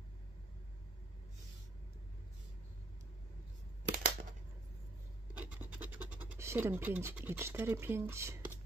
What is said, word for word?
siedem, pięć i cztery, pięć.